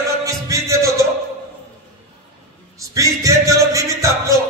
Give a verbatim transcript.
मी speech देत होतो. Speech देत गेलो मी मी थांबलो.